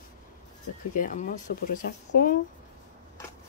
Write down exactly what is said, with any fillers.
그게 앞모습으로 잡고